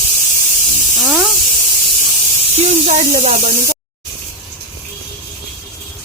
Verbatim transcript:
हा शिवून काढलं बाबाने.